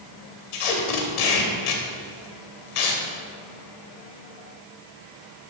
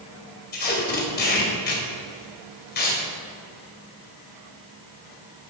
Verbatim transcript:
(no speech)